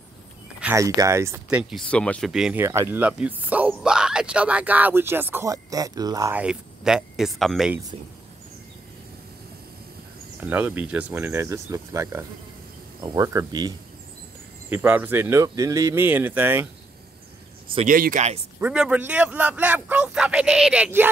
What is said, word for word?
Hi, you guys. Thank you so much for being here. I love you so much. Oh my God, we just caught that live. That is amazing. Another bee just went in there. This looks like a, a worker bee. He probably said, nope, didn't leave me anything. So yeah, you guys, remember, live, love, laugh, grow something, eat it. Yes.